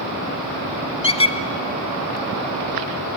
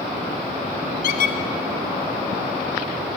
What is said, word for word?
(no speech)